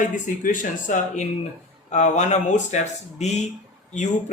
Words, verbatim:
these equations uh, in uh, one or more steps. D u